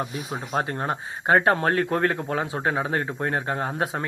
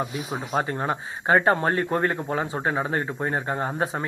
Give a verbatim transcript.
அப்படின்னு சொல்லிட்டு பார்த்தீங்கன்னா கரெக்டாக மல்லி கோவிலுக்கு போகலான்னு சொல்லிட்டு நடந்துக்கிட்டு போயின்னு இருக்காங்க. அந்த சமயம்